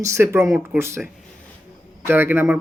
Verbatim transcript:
সে promote করছে, যারা কিনা আমার